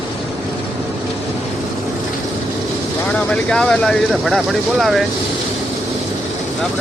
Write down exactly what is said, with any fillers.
ઘણા મલિકા આવેલા એવી રીતે ફટાફટી બોલાવે.